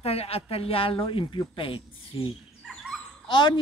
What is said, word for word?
a tagliarlo in più pezzi. Ogni